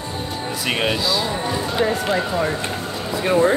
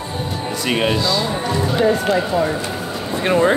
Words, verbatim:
Let's see, guys. Test by card. Is it gonna work?